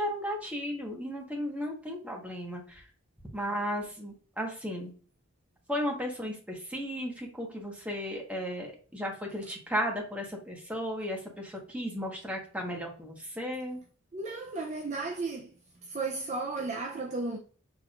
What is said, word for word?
era um gatilho e não tem, não tem problema. Mas, assim, foi uma pessoa específica que você é, já foi criticada por essa pessoa e essa pessoa quis mostrar que tá melhor que você? Não, na verdade, foi só olhar para todo mundo.